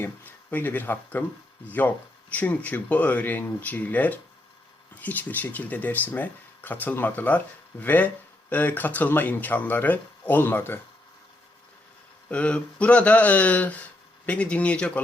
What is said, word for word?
Öyle bir hakkım yok. Çünkü bu öğrenciler hiçbir şekilde dersime katılmadılar ve e, katılma imkanları olmadı. E, burada e, beni dinleyecek olan